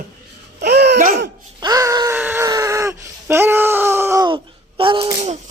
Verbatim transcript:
Gel. Ferhat. Ferhat.